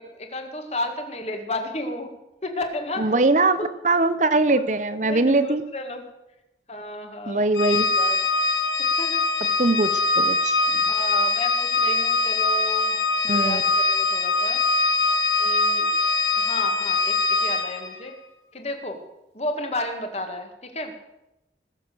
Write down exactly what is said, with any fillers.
एक आध तो साल तक नहीं ले पाती हूँ। है ना। वही ना, अपना हम कहाँ ही लेते हैं, मैं भी नहीं लेती। दूसरे लोग। हाँ हाँ। वही वही। बस। अब तुम पूछो कुछ। हाँ मैं पूछ रही हूँ, चलो मुझे हम्म। याद करने दो थोड़ा सा कि हाँ हाँ, एक एक याद आया मुझे कि देखो, वो अपने बारे में बता रहा है, ठीक है।